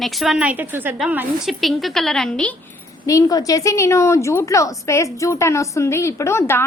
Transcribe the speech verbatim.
Next one అయితే చూసేద్దాం. మంచి పింక్ కలర్ అండి. దీనికి వచ్చేసి నేను జూట్లో స్పేస్ జూట్ అని వస్తుంది ఇప్పుడు దా